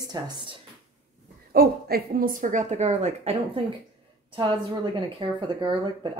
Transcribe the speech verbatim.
test. Oh, I almost forgot the garlic. I don't think Todd's really going to care for the garlic, but